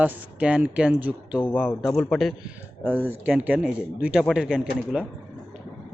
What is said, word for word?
Plus can can যুক্ত। Wow, double পার্টের can can, এই যে দুইটা পার্টের ক্যান ক্যান এগুলা।